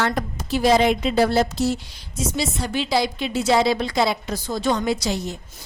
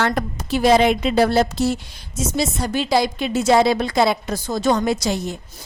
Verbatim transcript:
Plant की variety develop की जिसमें सभी टाइप के डिजायरेबल कैरेक्टर्स हो जो हमें चाहिए।